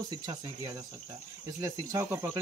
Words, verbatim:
शिक्षा से किया जा सकता है। इसलिए शिक्षा को पकड़े